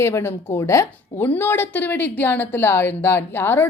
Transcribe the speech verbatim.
தேவனும் கூட உன்னோட திருவடி தியானத்துல ஆழ்ந்தான். யாரோட